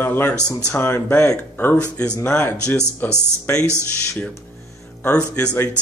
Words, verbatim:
I learned some time back, Earth is not just a spaceship. Earth is a